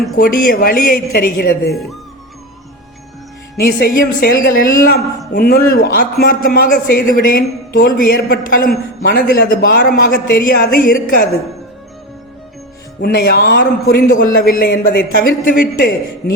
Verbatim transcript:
கொடிய வலியை தருகிறது. நீ செய்யும் செயல்கள் எல்லாம் உன்னுள் ஆத்மார்த்தமாக செய்துவிடேன். தோல்வி ஏற்பட்டாலும் மனதில் அது பாரமாக தெரியாது, இருக்காது. உன்னை யாரும் புரிந்து கொள்ளவில்லை என்பதை தவிர்த்துவிட்டு நீ